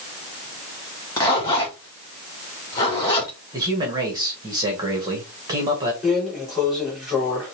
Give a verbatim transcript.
The human race, he said gravely, came up a... In and closing a drawer.